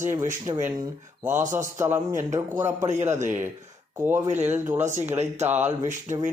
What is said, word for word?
ஸ்ரீ விஷ்ணுவின் வாசஸ்தலம் என்று கூறப்படுகிறது. கோவிலில் துளசி கிடைத்தால் விஷ்ணுவின்